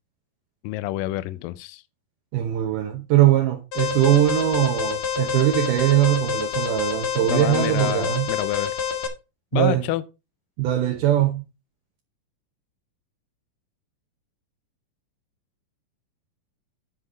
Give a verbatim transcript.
Me la voy a ver entonces. Es muy buena. Pero bueno, estuvo bueno. Espero que te caiga bien la recomendación, la verdad. Te voy Va, va, me dejando porque, la, me ajá. la voy a ver. Va, Dale, chao. dale, chao.